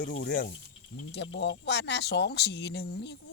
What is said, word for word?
รู้เรื่องมึงจะบอกว่าหน้าสองสี่หนึ่งนี่